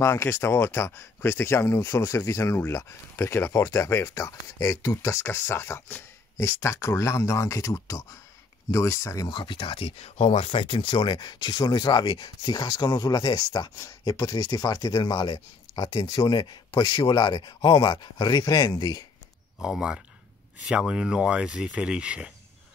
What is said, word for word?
ma anche stavolta queste chiavi non sono servite a nulla, perché la porta è aperta, è tutta scassata e sta crollando anche tutto. Dove saremo capitati? Omar, fai attenzione, ci sono i travi, ti cascano sulla testa e potresti farti del male. Attenzione, puoi scivolare. Omar, riprendi. Omar, siamo in un'oasi felice.